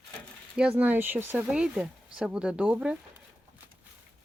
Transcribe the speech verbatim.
Я знаю, що все вийде, все буде добре.